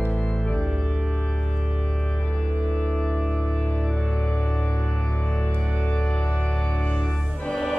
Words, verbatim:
(no speech)